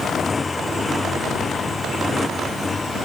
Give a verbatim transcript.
(no speech)